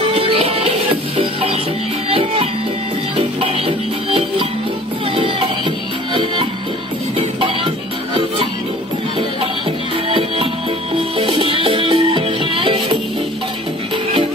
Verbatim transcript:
(no speech)